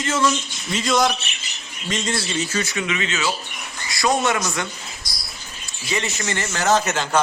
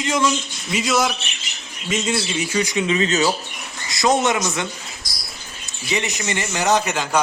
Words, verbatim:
Videonun videolar bildiğiniz gibi iki üç gündür video yok. Şovlarımızın gelişimini merak eden